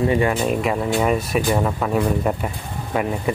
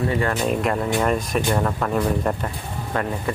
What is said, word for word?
हमने जो है ना ये गैलन यहाँ से जो है ना पानी मिल जाता है भरने के